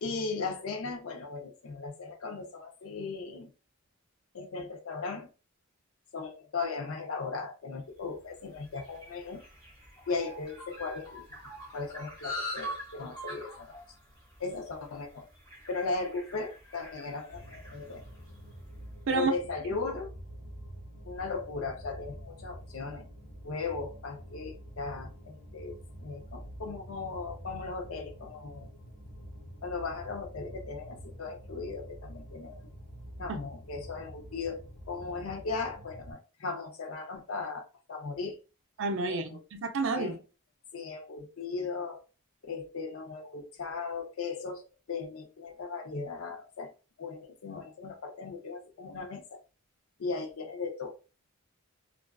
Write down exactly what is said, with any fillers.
Y la cena, bueno, buenísimo. La cena cuando son así, este, en restaurante, son todavía más elaboradas, que no es tipo buffet, sino es ya con un menú. Y ahí te dice cuáles, cuáles son los platos que, que van a servir esa noche. Esas son las mejores. Pero la del buffet también era muy buena. Pero el desayuno, una locura, o sea, tienes muchas opciones. Huevos, panqueca, este, como, como los hoteles, como cuando vas a los hoteles que tienen así todo incluido, que también tienen jamón, queso embutido. Como es allá, bueno, jamón serrano hasta, hasta morir. Ah, no, y no saca nadie. Sí, embutido, este, lomo embuchado, quesos de mil quinientas variedades, o sea, buenísimo, buenísimo. La parte de embutido así como una mesa, y ahí tienes de todo.